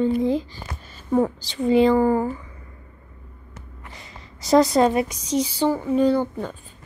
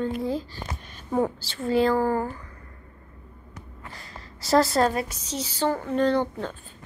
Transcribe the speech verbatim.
Bon, si vous voulez en... Ça, c'est avec six cent quatre-vingt-dix-neuf.